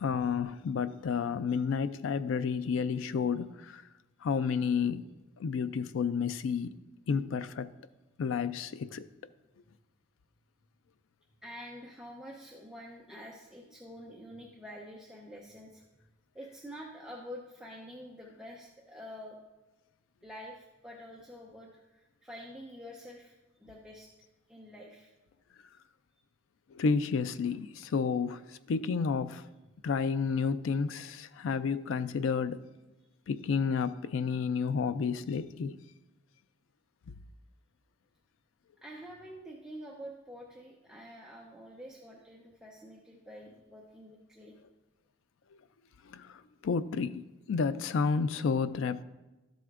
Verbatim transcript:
Uh, but the Midnight Library really showed how many beautiful, messy, imperfect lives exist. And how much one has its own unique values and lessons. It's not about finding the best uh, life, but also about finding yourself the best in life. Preciously. So, speaking of trying new things, have you considered picking up any new hobbies lately? I have been thinking about pottery. I have always wanted to fascinated by working with clay. Pottery. That sounds so therapeutic.